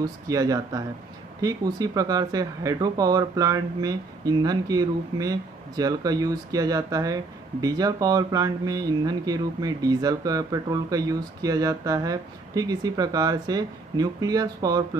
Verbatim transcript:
Use किया जाता है। ठीक उसी प्रकार से हाइड्रो पावर प्लांट में ईंधन के रूप में जल का यूज़ किया जाता है। डीजल पावर प्लांट में ईंधन के रूप में डीजल का पेट्रोल का यूज़ किया जाता है। ठीक इसी प्रकार से न्यूक्लियर पावर